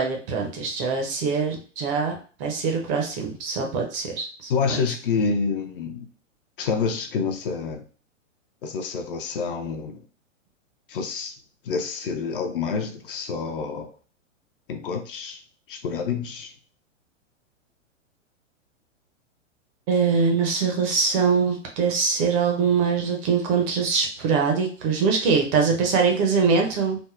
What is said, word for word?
Pronto, isto já vai ser, já vai ser o próximo, só pode ser. Tu achas que gostavas que a nossa, a nossa relação fosse, pudesse ser algo mais do que só encontros esporádicos? A nossa relação pudesse ser algo mais do que encontros esporádicos? Mas quê? Estás a pensar em casamento?